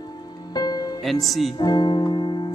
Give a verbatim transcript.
and C.